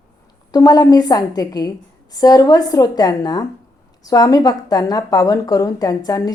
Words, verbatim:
तुम्हाला मी सांगते की सर्व श्रोत्यांना, स्वामी भक्तांना पावन करून त्यांचा